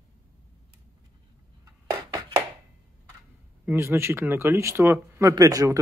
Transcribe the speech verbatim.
Незначительное количество. Но опять же, вот